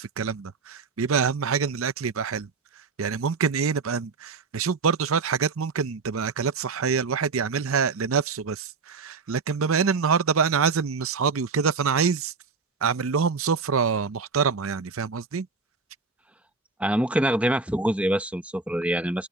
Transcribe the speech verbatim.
في الكلام ده. بيبقى اهم حاجه ان الاكل يبقى حلو. يعني ممكن ايه نبقى ن- نشوف برضو شويه حاجات ممكن تبقى اكلات صحيه الواحد يعملها لنفسه بس. لكن بما ان النهارده بقى انا عازم اصحابي وكده، فانا عايز اعمل لهم سفره محترمه، يعني فاهم قصدي. انا ممكن اخدمك في جزء بس من السفره دي، يعني مثلا